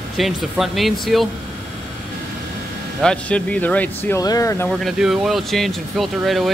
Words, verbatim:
Change the front main seal. That should be the right seal there, and then we're going to do oil change and filter right away.